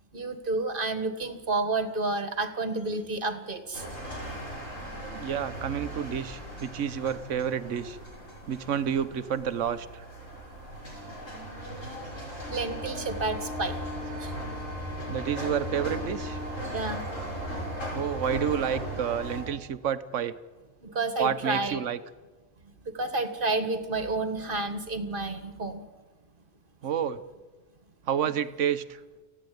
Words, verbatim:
You too. I'm looking forward to our accountability updates. Yeah, coming to dish, which is your favorite dish? Which one do you prefer the last? Lentil shepherd's pie. That is your favorite dish? Yeah, Oh, why do you like uh, lentil shepherd pie? because I What makes you tried. like? Because I tried with my own hands in my home. Oh, how was it taste?